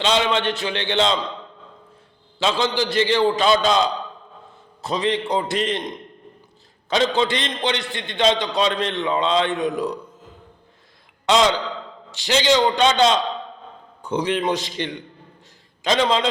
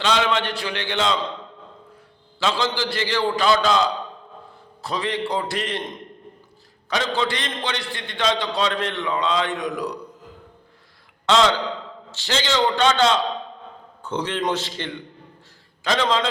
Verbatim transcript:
তার মাঝে চলে গেলাম। তখন তো জেগে ওঠাটা খুবই কঠিন, কারণ কঠিন পরিস্থিতিটা হয়তো কর্মের লড়াই রইল, আর জেগে ওঠাটা খুবই মুশকিল। কেন মানুষ